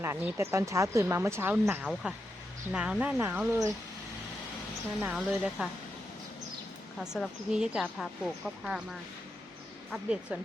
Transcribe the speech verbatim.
ตลาดนี้แต่ตอนเช้าตื่นมาเมื่อเช้าหนาวค่ะหนาวหน้าหนาวเลยหน้าหนาวเลยเลยค่ะค่ะสำหรับคลิปนี้จ๋าพาปลูกก็พามาอัปเดตสวน